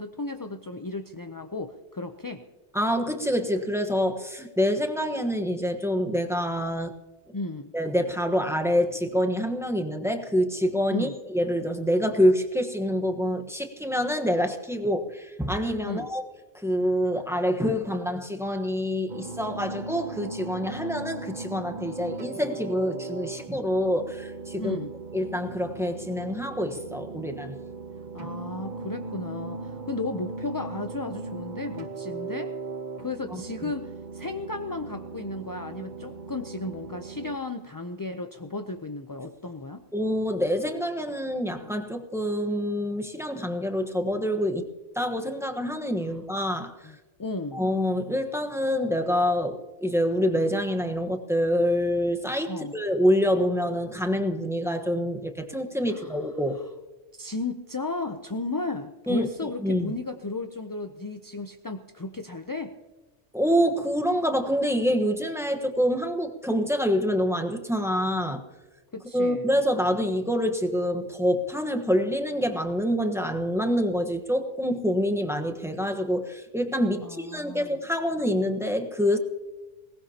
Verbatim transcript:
통해서도 좀 일을 진행하고 그렇게. 아, 그치, 그치. 그래서 내 생각에는 이제 좀 내가 음, 내, 내 바로 아래 직원이 한 명이 있는데 그 직원이 음, 예를 들어서 내가 교육시킬 수 있는 부분 시키면은 내가 시키고 아니면은 음, 그 아래 교육 담당 직원이 있어가지고 그 직원이 하면은 그 직원한테 이제 인센티브 주는 식으로 지금 음. 일단 그렇게 진행하고 있어, 우리는. 아, 그랬구나. 근데 너 목표가 아주 아주 좋은데? 멋진데? 그래서 지금 생각만 갖고 있는 거야? 아니면 조금 지금 뭔가 실현 단계로 접어들고 있는 거야? 어떤 거야? 어, 내 생각에는 약간 조금 실현 단계로 접어들고 있다고 생각을 하는 이유가, 응, 어, 일단은 내가 이제 우리 매장이나 이런 것들 어. 사이트를 올려놓으면은 가맹 문의가 좀 이렇게 틈틈이 들어오고, 진짜? 정말? 응, 벌써 응, 그렇게 응. 문의가 들어올 정도로 네 지금 식당 그렇게 잘 돼? 오, 그런가 봐. 근데 이게 요즘에 조금 한국 경제가 요즘에 너무 안 좋잖아. 그- 그치? 그래서 나도 이거를 지금 더 판을 벌리는 게 맞는 건지 안 맞는 건지 조금 고민이 많이 돼가지고 일단 미팅은 아, 계속 하고는 있는데 그